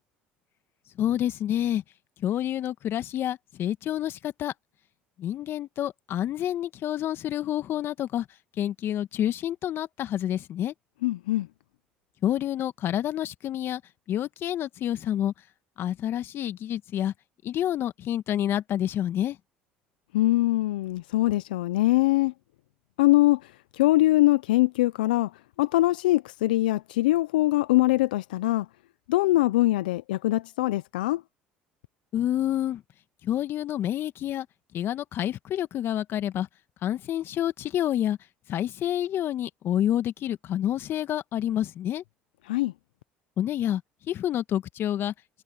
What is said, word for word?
そうですね。恐竜の暮らしや成長の仕方、人間と安全に共存する方法などが研究の中心となったはずですね。うんうん。恐竜の体の仕組みや病気への強さも新しい技術や医療のヒントになったでしょうね。うーん、そうでしょうね。あの、恐竜の研究から新しい薬や治療法が生まれるとしたら、どんな分野で役立ちそうですか？うーん、恐竜の免疫や怪我の回復力がわかれば感染症治療や再生医療に応用できる可能性がありますね。はい。骨や皮膚の特徴が